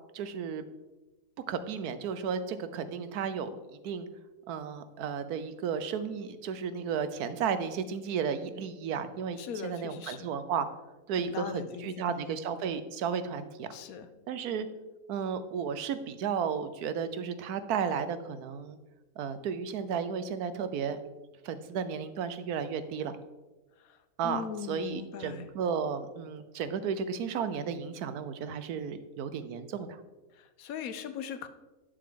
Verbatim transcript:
就是不可避免，就是说这个肯定它有一定呃呃的一个生意，就是那个潜在的一些经济的益利益啊。因为是的，现在那种粉丝确实是，文化对一个很大的很巨大的一经济利益。个消费消费团体啊。是。但是，嗯，我是比较觉得就是它带来的可能，呃，对于现在因为现在特别粉丝的年龄段是越来越低了。啊，所嗯，明以整白。个嗯，整个对这个青少年的影响呢，我觉得还是有点严重的。所以是不是可